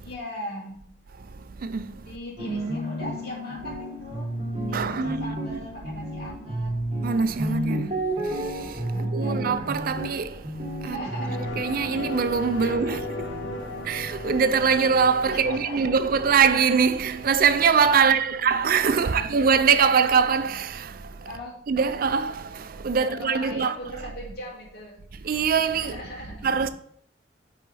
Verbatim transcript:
Iya. Mhm. Ditirisin udah siap makan itu. Ditirisin sambal pakai nasi anget. Oh, nasi hangat ya. Aku lapar tapi uh, kayaknya ini belum belum udah terlanjur lapar kayaknya nih GoFood lagi nih. Resepnya bakalan aku aku buat deh kapan-kapan. Kalau Udah uh, udah terlanjur lapar. waktu satu jam itu. Iya ini harus